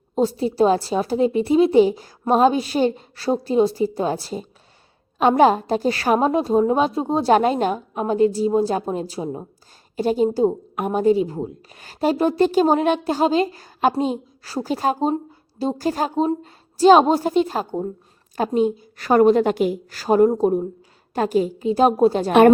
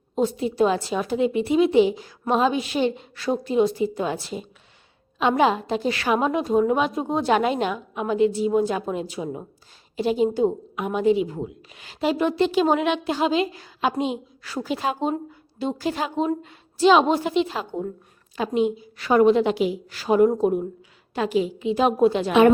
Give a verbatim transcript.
অস্তিত্ব আছে, অর্থাৎ এই পৃথিবীতে মহাবিশ্বের শক্তির অস্তিত্ব আছে। আমরা তাকে সামান্য ধন্যবাদটুকুও জানাই না আমাদের জীবনযাপনের জন্য। এটা কিন্তু আমাদেরই ভুল। তাই প্রত্যেককে মনে রাখতে হবে, আপনি সুখে থাকুন, দুঃখে থাকুন, যে অবস্থাতেই থাকুন, আপনি সর্বদা তাকে স্মরণ করুন, তাকে কৃতজ্ঞতা জানান।